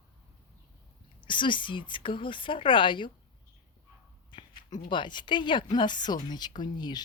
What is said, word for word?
сусідського сараю. Бачите, як на сонечку ніжно.